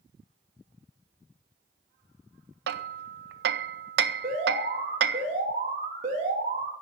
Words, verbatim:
(no speech)